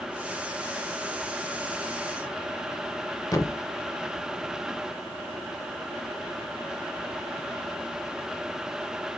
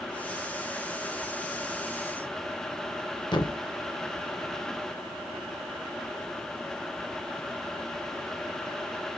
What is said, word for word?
(no speech)